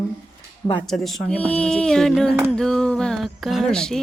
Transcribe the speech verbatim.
বাচ্চাদের সঙ্গে মাঝে মাঝে আনন্দ আকাশে